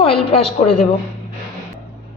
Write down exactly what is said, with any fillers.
Oil brush করে দেব।